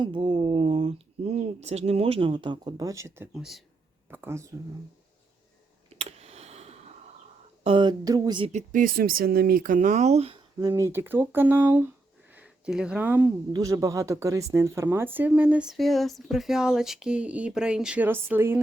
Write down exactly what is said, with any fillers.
Бо, ну, це ж не можна отак, от бачите, ось, показую вам. Друзі, підписуємося на мій канал, на мій тік-ток канал, телеграм. Дуже багато корисної інформації в мене про фіалочки і про інші рослини.